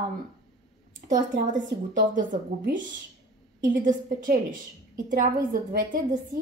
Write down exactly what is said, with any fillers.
Тоест трябва да си готов да загубиш или да спечелиш. И трябва и за двете да си